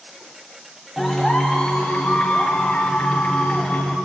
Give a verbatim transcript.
(no speech)